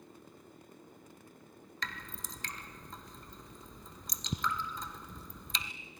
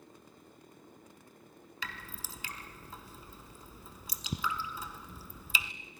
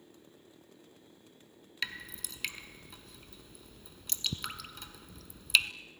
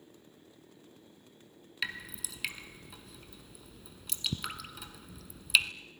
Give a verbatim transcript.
(no speech)